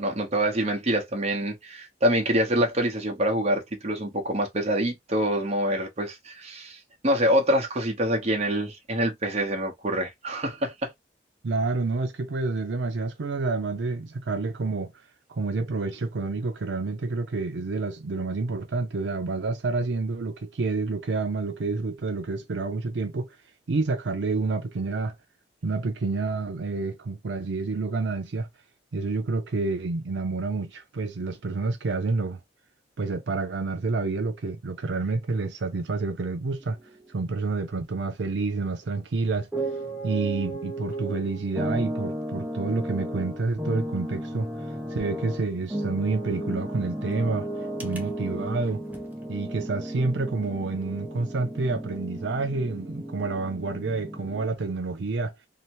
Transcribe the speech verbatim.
no, no te voy a decir mentiras, también, también quería hacer la actualización para jugar títulos un poco más pesaditos, mover, pues, no sé, otras cositas aquí en el, en el P C se me ocurre. Claro, no, es que puedes hacer demasiadas cosas además de sacarle como, como ese provecho económico que realmente creo que es de las, de lo más importante. O sea, vas a estar haciendo lo que quieres, lo que amas, lo que disfrutas, de lo que has esperado mucho tiempo y sacarle una pequeña, una pequeña, eh, como por así decirlo, ganancia. Eso yo creo que enamora mucho. Pues las personas que hacen lo, pues para ganarse la vida, lo que, lo que realmente les satisface, lo que les gusta, son personas de pronto más felices, más tranquilas y, y por tu felicidad y por, por todo lo que me cuentas, todo el contexto, se ve que se, estás muy empeliculado con el tema, muy motivado y que estás siempre como en un constante aprendizaje, como a la vanguardia de cómo va la tecnología